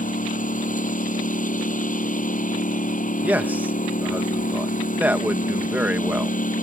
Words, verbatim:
Yes, the husband thought, that would do very well.